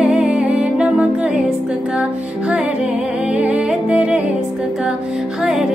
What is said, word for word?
नमक इश्क का, हाय रे तेरे इश्क का, हाय रे।